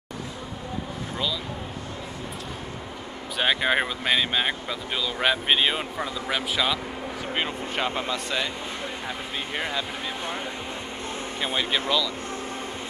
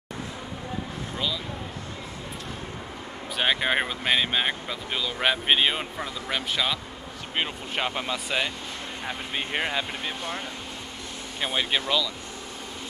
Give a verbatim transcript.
Rolling. Zach out here with Manny Mac, about to do a little rap video in front of the Rem shop. It's a beautiful shop, I must say. Happy to be here, happy to be a part of it. Can't wait to get rolling.